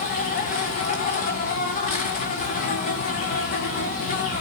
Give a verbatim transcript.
(no speech)